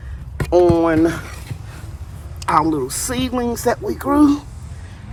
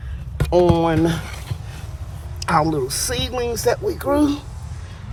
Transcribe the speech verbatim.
on our little seedlings that we grew.